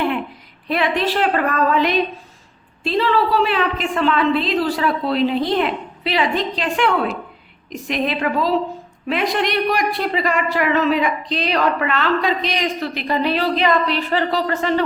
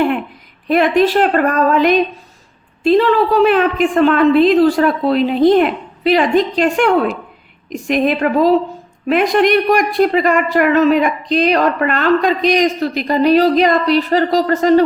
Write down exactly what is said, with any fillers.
हैं। हे अतिशय प्रभाव वाले, तीनों लोकों में आपके समान भी दूसरा कोई नहीं है, फिर अधिक कैसे हुए? इससे हे प्रभु, मैं शरीर को अच्छी प्रकार चरणों में रख के और प्रणाम करके स्तुति करने योग्य आप ईश्वर को प्रसन्न